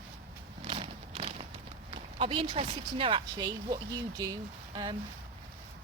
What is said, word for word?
I'll be interested to know actually what you do um,